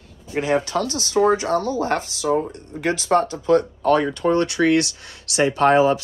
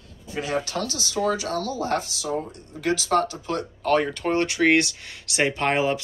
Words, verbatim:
You're going to have tons of storage on the left, so a good spot to put all your toiletries, say pile up